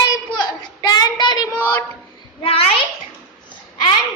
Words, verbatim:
Turn the remote right and